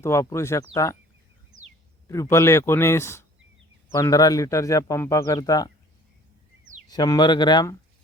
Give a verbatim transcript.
वापरू शकता. ट्रिपल एकोणीस पंधरा लिटरच्या पंपाकरता शंभर ग्रॅम